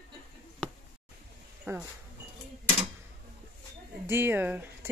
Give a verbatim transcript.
Alors, des euh,